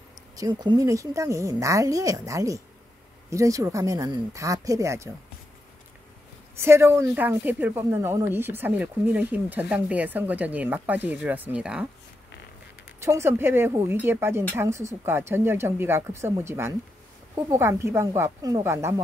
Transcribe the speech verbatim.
지금 국민의힘당이 난리예요, 난리. 이런 식으로 가면은 다 패배하죠. 새로운 당 대표를 뽑는 오는 이십삼일 국민의힘 전당대회 선거전이 막바지에 이르렀습니다. 총선 패배 후 위기에 빠진 당 수습과 전열 정비가 급선무지만 후보 간 비방과 폭로가 난무합니다.